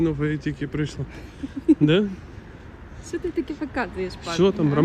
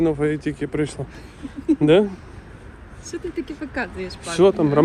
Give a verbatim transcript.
Нове тільки прийшло. Да? Що ти таке показуєш, пане? Що там?